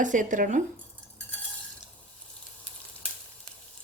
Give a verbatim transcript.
சேர்த்துறணும்.